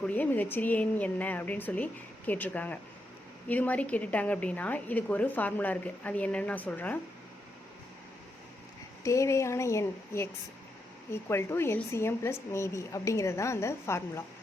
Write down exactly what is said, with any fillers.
கூடிய மிகச்சிறிய எண் என்ன அப்படின்னு சொல்லி கேட்டிருக்காங்க. இது மாதிரி கேட்டுட்டாங்க அப்படின்னா இதுக்கு ஒரு ஃபார்முலா இருக்குது. அது என்னன்னு நான் சொல்கிறேன். தேவையான எண் X equal to LCM plus மீதி அப்படிங்கிறது தான் அந்த ஃபார்முலா.